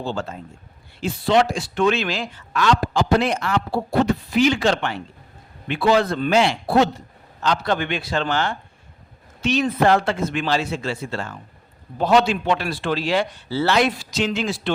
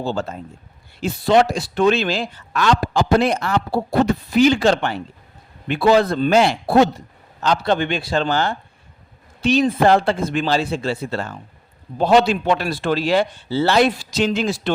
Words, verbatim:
को बताएंगे। इस शॉर्ट स्टोरी में आप अपने आप को खुद फील कर पाएंगे, बिकॉज मैं खुद आपका विवेक शर्मा तीन साल तक इस बीमारी से ग्रसित रहा हूँ। बहुत इंपॉर्टेंट स्टोरी है, लाइफ चेंजिंग स्टोरी।